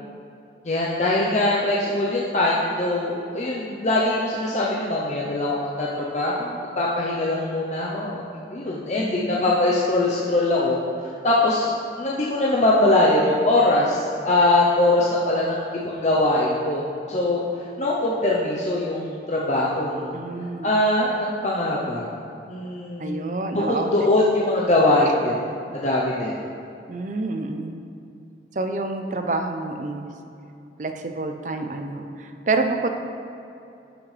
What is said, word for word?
Kaya dahil nga flexible yung time, though ayun lagi kong sinasabi na mamaya na lang ako magtatrabaho, magpapahinga lang muna ako, yun ending napapa-scroll-scroll ako. Tapos na hindi ko na namamalayan yung oras at oras na pala ng ibang gawain ko. So, nakokompermiso yung trabaho. Hmm. Ah, ano pa nga ba? Hmm, Ayun, bukod oo. doon yung mga gawain din, madami din. Hmm, mm. So, yung trabaho mo is flexible time ano. Pero bukod